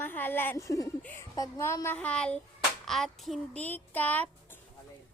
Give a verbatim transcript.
Mahalan, pagmamahal at hindi ka